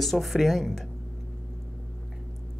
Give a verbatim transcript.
sofrer ainda.